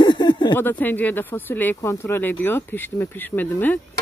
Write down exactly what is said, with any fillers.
O da tencerede fasulyeyi kontrol ediyor. Pişti mi pişmedi mi?